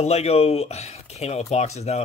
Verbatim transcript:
Lego came out with boxes now.